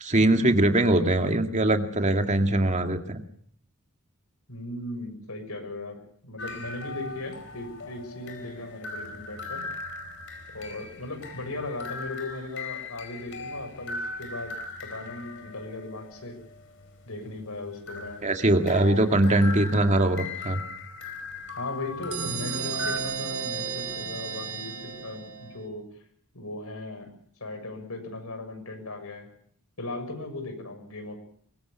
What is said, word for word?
Scenes भी gripping होते हैं भाई, उनके अलग तरह का टेंशन बना देते हैं। हम्म सही कह रहे हो यार। मतलब मैंने भी देखी है, एक एक सीजन देखा मैंने ब्रेकिंग बैड का। और मतलब बढ़िया लगा था मेरे को, मैंने कहा आगे देखूंगा, पर उसके बाद पता नहीं निकल गया दिमाग से, देख नहीं पाया उसको मैं। ऐसे ही होता है, अभी तो कंटेंट ही इतना सारा हो रखा है। हाँ वही तो, अब नेटफ्लिक्स पे इतना सारा, नेटफ्लिक्स हो गया, बाकी भी से- अ, जो वो हैं साइट है, उन पे इतना सारा कंटेंट आ गया है। फिलहाल तो मैं वो देख रहा हूँ, गेम ऑफ